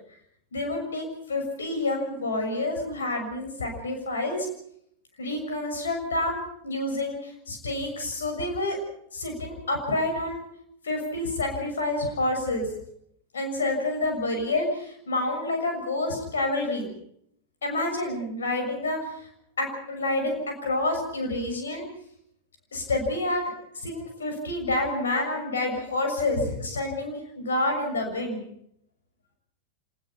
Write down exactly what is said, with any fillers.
They would take fifty young warriors who had been sacrificed, reconstruct them using stakes. So they were sitting upright on fifty sacrificed horses, encircle the barrier, mount like a ghost cavalry. Imagine riding a ac- riding across Eurasian steppe and seeing fifty dead men on dead horses standing guard in the wind.